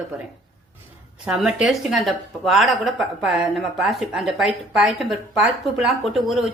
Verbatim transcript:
போறேன். செம்ம டேஸ்ட்டுங்க. அந்த வாடை கூட நம்ம பாசி அந்த பை பாயத்தம்பருப்பு பாசிப்பருப்புலாம் போட்டு ஊற வச்சு